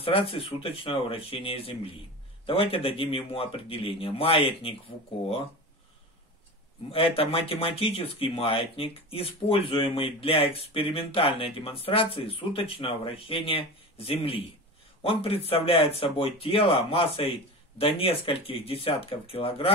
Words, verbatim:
демонстрации суточного вращения Земли. Давайте дадим ему определение. Маятник Фуко – это математический маятник, используемый для экспериментальной демонстрации суточного вращения Земли. Он представляет собой тело массой до нескольких десятков килограмм,